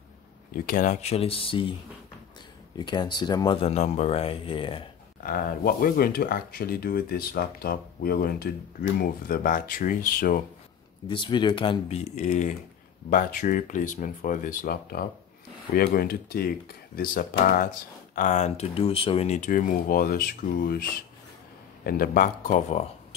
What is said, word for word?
you can actually see, you can see the mother number right here. And what we're going to actually do with this laptop, we are going to remove the battery. So this video can be a battery replacement for this laptop. We are going to take this apart, and to do so we need to remove all the screws in the back cover.